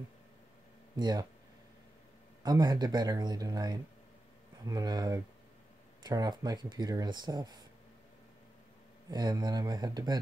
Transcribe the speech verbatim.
yeah. I'm gonna head to bed early tonight. I'm gonna turn off my computer and stuff. And then I'm gonna head to bed.